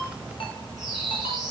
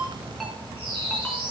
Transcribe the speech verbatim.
(no speech)